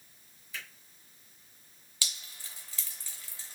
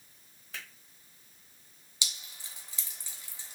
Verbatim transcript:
(no speech)